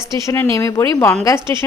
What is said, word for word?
স্টেশনে নেমে পড়ি। বনগাঁ স্টেশন